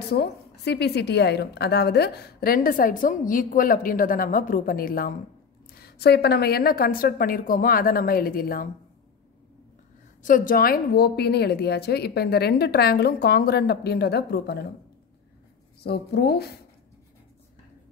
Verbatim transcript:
C P C T ஆயிரும். அதாவது ரெண்டு சைட்ஸும் ஈக்குவல் அப்படின்றத நம்ம ப்ரூவ் பண்ணிடலாம். ஸோ இப்போ நம்ம என்ன கன்ஸ்ட்ரக்ட் பண்ணியிருக்கோமோ அதை நம்ம எழுதிடலாம். ஸோ ஜாயின் ஓபின்னு எழுதியாச்சு. இப்போ இந்த ரெண்டு ட்ரையாங்கிளும் காங்குரண்ட் அப்படின்றத ப்ரூவ் பண்ணணும். So proof